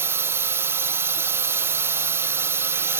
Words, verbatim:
(no speech)